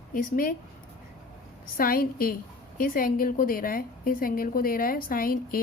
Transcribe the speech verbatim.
इसमें साइन ए इस एंगल को दे रहा है, इस एंगल को दे रहा है साइन ए